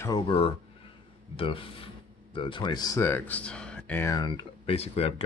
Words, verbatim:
October the the twenty-sixth, and basically I've got